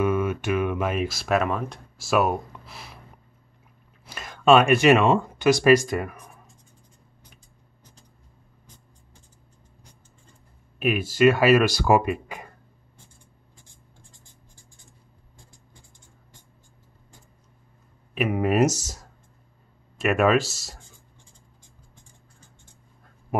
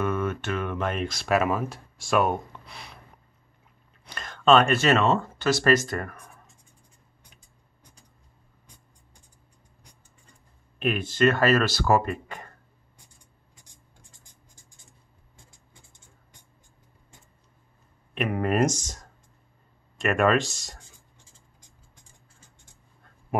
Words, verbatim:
to do my experiment. So, uh, as you know, toothpaste is hygroscopic. It means gathers